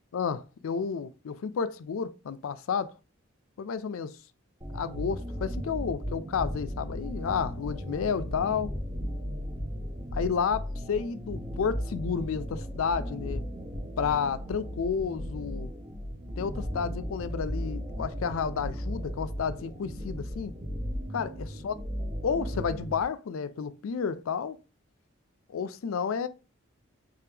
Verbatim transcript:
Ah, eu, eu fui em Porto Seguro ano passado, foi mais ou menos agosto, foi assim que eu, que eu casei, sabe? Aí, ah, lua de mel e tal. Aí lá, pra você ir do Porto Seguro mesmo, da cidade, né? Pra Trancoso, tem outras cidades que eu lembro ali, eu acho que é Arraial da Ajuda, que é uma cidadezinha conhecida assim. Cara, é só. Ou você vai de barco, né? Pelo pier e tal, ou se não é.